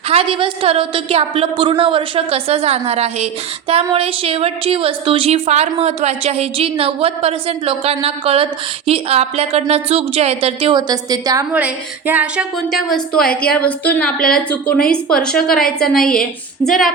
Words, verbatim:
हा दिवस ठरवतो की आपलं पूर्ण वर्ष कसं जाणार आहे. त्यामुळे शेवटची वस्तू जी फार महत्त्वाची आहे, जी नव्वद पर्सेंट लोकांना कळत ही आपल्याकडनं चूक जी आहे तर ती होत असते. त्यामुळे ह्या अशा कोणत्या वस्तू आहेत, या वस्तूंना आपल्याला चुकूनही स्पर्श करायचा नाही आहे. जर